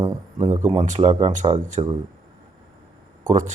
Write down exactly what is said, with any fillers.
നിങ്ങൾക്ക് മനസ്സിലാക്കാൻ സാധിച്ചത് കുറച്ച്